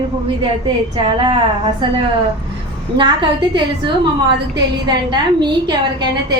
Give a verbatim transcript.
పువ్వు ఇది అయితే చాలా అసలు నాకైతే తెలుసు, మా మాధుకు తెలియదంట. మీకు ఎవరికైనా